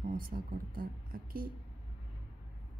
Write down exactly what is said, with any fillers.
Vamos a cortar aquí.